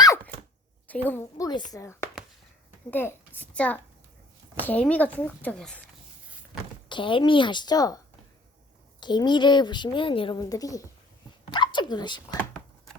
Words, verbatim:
저 이거 못 보겠어요. 근데 진짜 개미가 충격적이었어요. 개미 아시죠? 개미를 보시면 여러분들이 깜짝 놀라실 거예요.